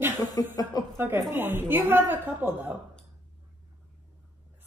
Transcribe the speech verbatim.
Okay. You, you have a couple though.